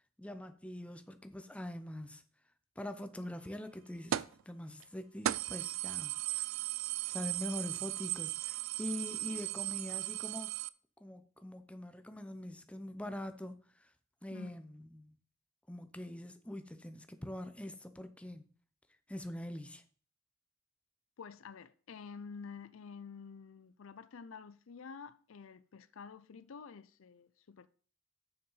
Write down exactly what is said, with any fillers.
llamativos, porque pues además, para fotografía, lo que tú dices, temas sexy, pues ya salen mejores foticos. Y, y de comida, así como, como, como que me recomiendan, me dices que es muy barato, eh, Mm. como que dices, uy, te tienes que probar esto porque es una delicia. Pues a ver, en, en- por la parte de Andalucía el pescado frito es eh, súper